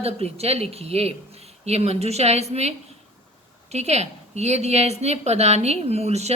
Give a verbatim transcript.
परिचय लिखिए। ये मंजूषा है इसमें, ठीक है। ये दिया है इसने पदानी मूल शब्द